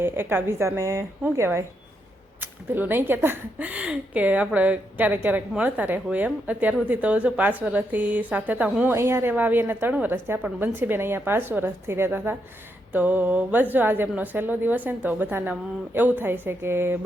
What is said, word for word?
એકાબીજાને શું કહેવાય પેલું નહીં કહેતા કે આપણે ક્યારેક ક્યારેક મળતા રહેવું એમ. અત્યાર સુધી તો જો પાંચ વર્ષથી સાથે હતા. હું અહીંયા રહેવા આવી અને ત્રણ વર્ષ થયા, પણ બંસીબેન અહીંયા પાંચ વર્ષથી રહેતા હતા. તો બસ જો આજે એમનો છેલ્લો દિવસ છે ને, તો બધાને એવું થાય છે કે